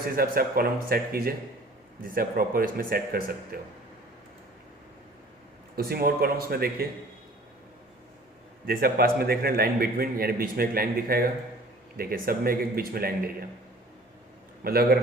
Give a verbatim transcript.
उस हिसाब से आप कॉलम सेट कीजिए जिससे आप प्रॉपर इसमें सेट कर सकते हो। उसी मोर कॉलम्स में देखिए, जैसे आप पास में देख रहे हैं लाइन बिटवीन, यानी बीच में एक लाइन दिखाएगा। देखिए सब में एक एक बीच में लाइन दे गया, मतलब अगर